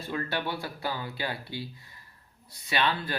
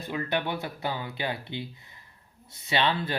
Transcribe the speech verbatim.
उल्टा बोल सकता हूँ क्या कि श्याम जो